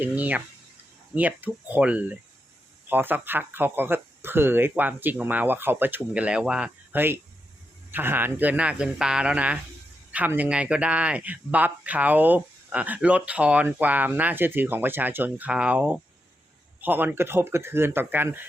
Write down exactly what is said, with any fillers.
จะเงียบเงียบทุกคนเลยพอสักพักเขาก็เผยความจริงออกมาว่าเขาประชุมกันแล้วว่าเฮ้ยทหารเกินหน้าเกินตาแล้วนะทำยังไงก็ได้บัฟเขาลดทอนความน่าเชื่อถือของประชาชนเขาเพราะมันกระทบกระเทือนต่อการ